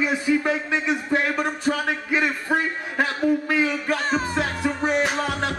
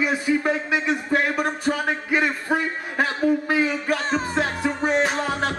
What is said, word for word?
Yeah, she make niggas pay, but I'm trying to get it free. That move me and got them sacks of red line.